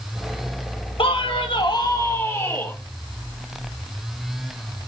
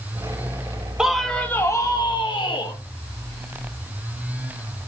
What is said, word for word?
Fire in the hole!